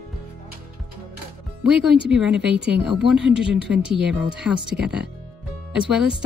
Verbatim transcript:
We're going to be renovating a one hundred and twenty year old house together, as well as